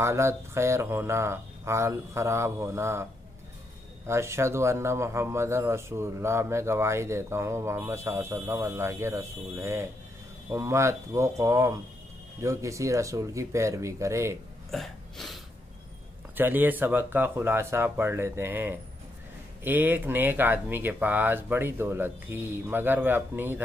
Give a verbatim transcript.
हालत खैर होना, हाल ख़राब होना। अशहदु अन्ना मुहम्मदन रसूलुल्लाह, मैं गवाही देता हूँ मोहम्मद सल्लल्लाहु अलैहि वसल्लम अल्लाह के रसूल हैं। उम्मत, वो कौम जो किसी रसूल की पैरवी करे। चलिए सबक का खुलासा पढ़ लेते हैं। एक नेक आदमी के पास बड़ी दौलत थी, मगर वह अपनी